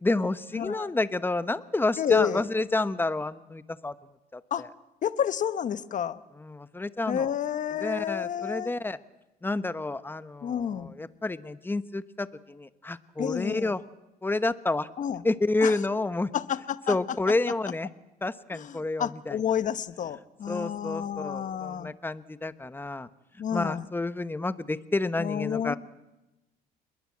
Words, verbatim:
でも不思議なんだけど、なんでわええしちゃ忘れええ。ちゃうんだろう、あの痛さと思っちゃっあ、て。やっぱりそうなんですか。うん、忘れちゃへうの。で、それえ。で、なんだろう、あうん。の、やっぱりね、陣痛来た時に、あ、ええこれよ、ええ。これだったわってうん。いうのを思いそう、これよね、確かにこれよみあ、たいな。思い出すと。そうそうそう、そんなああ。感じだから、まあ、うん。そういう風にうまくできてるな、人間のかうん。